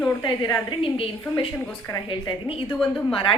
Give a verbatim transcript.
ನೋಡ್ತಾ ಇದ್ದೀರಾ ಅಂದರೆ ನಿಮಗೆ ಇನ್ಫಾರ್ಮೇಷನ್ಗೋಸ್ಕರ ಹೇಳ್ತಾ ಇದ್ದೀನಿ. ಇದು ಒಂದು ಮರಾಠಿ